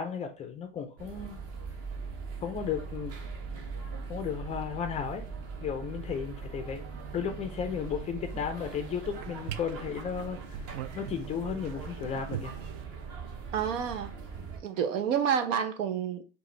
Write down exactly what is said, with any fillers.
hay gặp thứ nó cũng không không có được không có được hoàn, hoàn hảo ấy, kiểu mình thấy phải thấy vậy. Đôi lúc mình xem những bộ phim Việt Nam ở trên YouTube mình còn thấy nó nó chỉnh chu hơn những bộ phim kiểu rap nữa kìa. À, được, nhưng mà bạn cũng